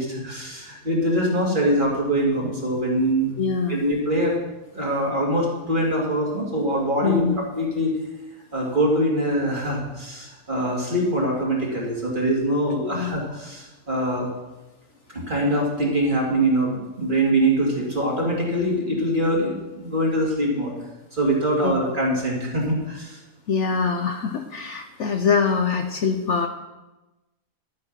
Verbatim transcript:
It, there is no studies after going home. So when Yeah. when we play uh, almost two and a half hours, no, so our body Mm. completely uh, go to in a uh, sleep mode automatically. So there is no uh, kind of thinking happening in our brain. We need to sleep. So automatically it will go, go into the sleep mode. So without our consent. Yeah. That's the actual part.